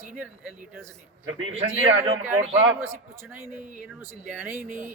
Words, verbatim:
senior leaders ਨੇ ਜਗਦੀਪ ਸਿੰਘ ਜੀ ਆ ਜਾਓ ਮਕੌੜ ਸਾਹਿਬ, ਅਸੀਂ ਪੁੱਛਣਾ ਹੀ ਨਹੀਂ, ਇਹਨਾਂ ਨੂੰ ਅਸੀਂ ਲੈਣਾ ਹੀ ਨਹੀਂ,